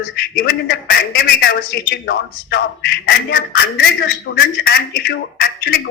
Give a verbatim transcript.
even in the pandemic, I was teaching non-stop, and there are hundreds of students. And if you actually go